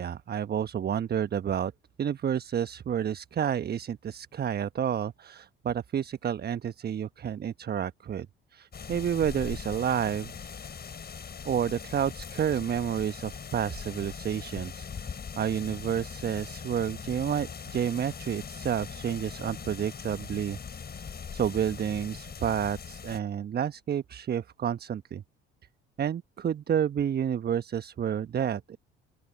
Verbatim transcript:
Yeah, I've also wondered about universes where the sky isn't the sky at all, but a physical entity you can interact with. Maybe weather is alive, or the clouds carry memories of past civilizations. Are universes where geomet- geometry itself changes unpredictably, so buildings, paths, and landscapes shift constantly? And could there be universes where death